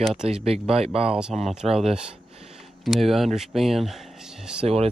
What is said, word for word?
Got these big bait balls. I'm gonna throw this new underspin, just see what it's